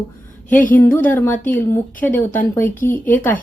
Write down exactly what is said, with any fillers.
हे हिंदू धर्मातील मुख्य देवतांपैकी एक आहे.